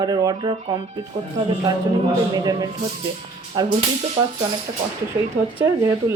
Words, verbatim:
ঘরের order complete করতে হবে, তার জন্য কিন্তু মেজারমেন্ট হচ্ছে। আর বুঝতেই তো পারছি অনেকটা কষ্ট সহিত হচ্ছে, যেহেতু